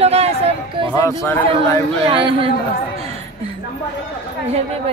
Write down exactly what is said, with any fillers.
बहुत सारे लोग आए हुए हैं।